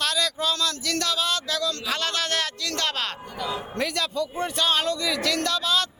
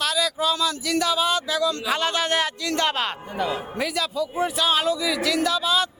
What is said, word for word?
তারেক রহমান জিন্দাবাদ, বেগম খালেদা জিয়া জিন্দাবাদ, মির্জা ফখরুল ইসলাম আলমগীর জিন্দাবাদ,